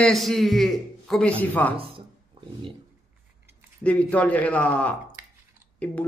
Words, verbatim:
Eh sì, come si fa? Quindi devi togliere la... il